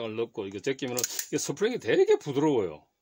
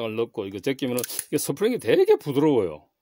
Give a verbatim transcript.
넣고 이거 제끼면은 이게 스프링이 되게 부드러워요.